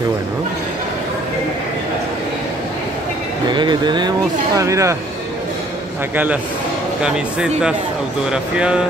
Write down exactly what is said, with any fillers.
Qué bueno. Y acá que tenemos, ah mira, acá las camisetas autografiadas.